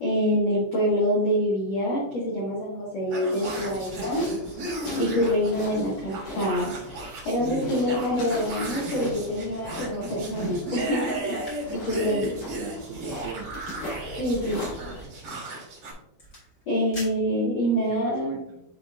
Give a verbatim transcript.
en el pueblo donde vivía, que se llama San José de Guaynabo, y su reino en la Campana. Era un destino exagerado, pero yo tenía como tres años. Eh, y nada,